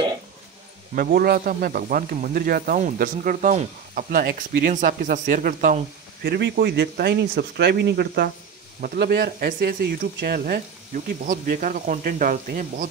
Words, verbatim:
मैं बोल रहा था मैं भगवान के मंदिर जाता हूँ, दर्शन करता हूँ, अपना एक्सपीरियंस आपके साथ शेयर करता हूँ, फिर भी कोई देखता ही नहीं, सब्सक्राइब ही नहीं करता। मतलब यार ऐसे ऐसे यूट्यूब चैनल हैं जो कि बहुत बेकार का कंटेंट डालते हैं, बहुत